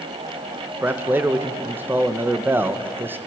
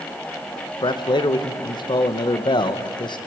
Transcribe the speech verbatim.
Perhaps later we can install another bell. This